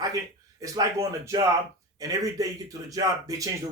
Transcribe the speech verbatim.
I can. It's like going to a job, and every day you get to the job, they change the